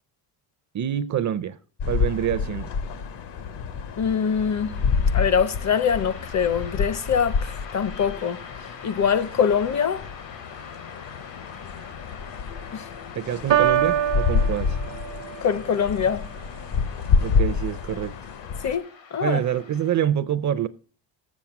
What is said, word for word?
Y Colombia, ¿cuál vendría siendo? Mm, a ver, Australia no creo, Grecia pf, tampoco. Igual Colombia, ¿Te quedas con Colombia o con Croacia? con Colombia. Ok, sí, es correcto. ¿Sí? Bueno, Ah, esa, esta salió un poco por lo...